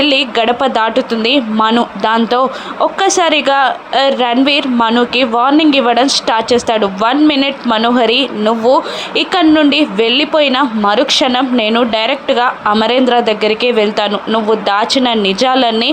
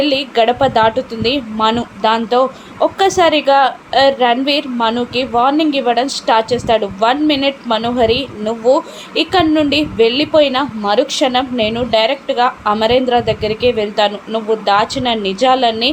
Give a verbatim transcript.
వెళ్ళి గడప దాటుతుంది మను. దాంతో ఒక్కసారిగా రణ్వీర్ మనుకి వార్నింగ్ ఇవ్వడం స్టార్ట్ చేస్తాడు. వన్ మినిట్ మనోహరి, నువ్వు ఇక్కడ నుండి వెళ్ళిపోయిన మరుక్షణం నేను డైరెక్ట్గా అమరేంద్ర దగ్గరికి వెళ్తాను. నువ్వు దాచిన నిజాలన్నీ